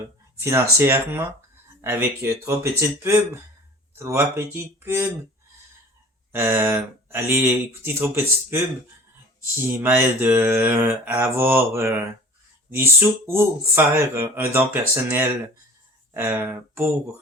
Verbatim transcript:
financièrement avec euh, trois petites pubs. Trois petites pubs. Euh, allez écouter trois petites pubs qui m'aident euh, à avoir euh, des sous ou faire euh, un don personnel euh, pour